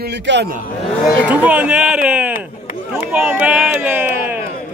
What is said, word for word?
Julikana. Tuko Nyeri. Tuko mbele.